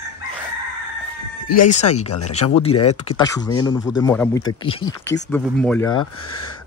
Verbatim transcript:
E é isso aí, galera. Já vou direto, que tá chovendo, não vou demorar muito aqui, porque senão eu vou me molhar.